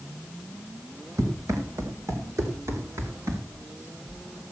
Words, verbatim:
(no speech)